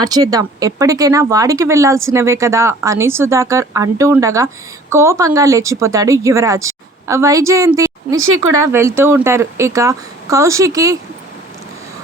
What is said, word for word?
మార్చేద్దాం, ఎప్పటికైనా వాడికి వెళ్ళాల్సినవే కదా అని సుధాకర్ అంటూ ఉండగా కోపంగా లేచిపోతాడు యువరాజ్. వైజయంతి నిషి కూడా వెళ్తూ ఉంటారు. ఇక కౌశికి